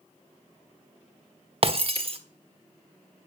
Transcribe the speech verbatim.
(no speech)